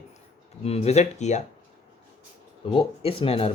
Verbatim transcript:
visit किया तो वो इस मैनर